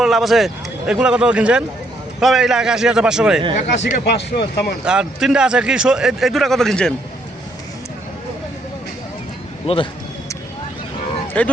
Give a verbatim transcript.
লাভ আছে এগুলা কত কিনছেন তবে এই একাশি হাজার পাঁচশো করে একাশিকে পাঁচশো আর তিনটা আছে কি এই দুটা কত কিনছেন